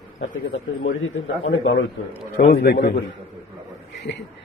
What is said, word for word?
তার থেকে তার মরে দিতেন অনেক ভালো হতো সহজ দেখবেন